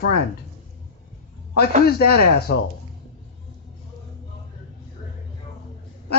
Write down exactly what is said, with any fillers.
friend. Like, who's that asshole?